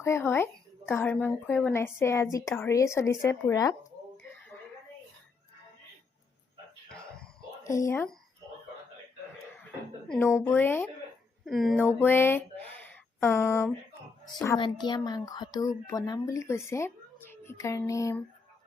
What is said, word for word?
মাংসই হয়, গাহৰি মাংসই বনাইছে। আজি গাহৰিয়ে চলিছে পুৰা। এয়া নবৌয়ে নবৌয়ে চুঙাত দিয়া মাংসটো বনাম বুলি কৈছে, সেইকাৰণে